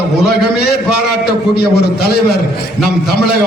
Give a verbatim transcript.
உலகமே பாராட்டக்கூடிய ஒரு தலைவர் நம் தமிழக